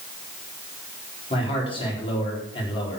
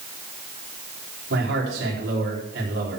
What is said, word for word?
My heart sank lower and lower.